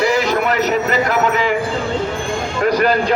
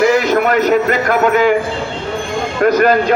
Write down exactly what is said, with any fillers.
এই সময় সেই প্রেক্ষাপটে প্রেসিডেন্ট